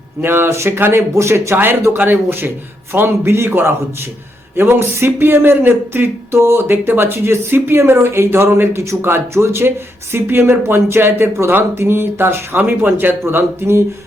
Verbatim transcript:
সেখানে বসে চায়ের দোকানে বসে ফর্ম বিলি করা হচ্ছে। এবং সিপিএম এর নেতৃত্ব দেখতে পাচ্ছি যে সিপিএম এরও এই ধরনের কিছু কাজ চলছে। সিপিএম এর পঞ্চায়েতের প্রধান, তিনি তার স্বামী পঞ্চায়েত প্রধান, তিনি